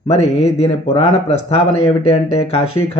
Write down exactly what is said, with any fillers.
మరి దీని పురాణ ప్రస్తావన ఏమిటి అంటే కాశీ